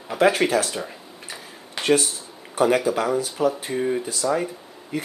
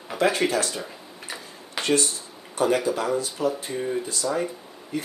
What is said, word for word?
a battery tester. Just connect the balance plug to the side.